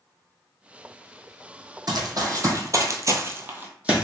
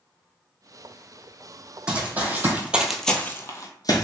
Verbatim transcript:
(no speech)